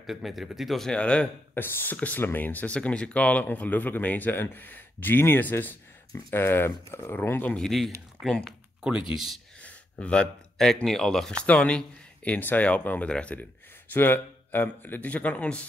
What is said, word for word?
dit met repetitors nie, hulle is sulke slim mense, sulke musikale, ongelooflike mense en geniuses uh, rondom hierdie klomp kolletjies wat ek nie aldag verstaan nie en sy help my om dit reg te doen. So, um, dus jy kan ons